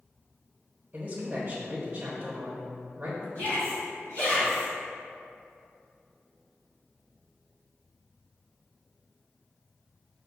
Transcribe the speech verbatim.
In this connection, read the chapter on right. Yes! Yes!